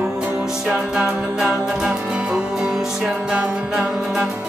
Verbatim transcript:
Ooh, sha la la la la la. Ooh, sha la la la la.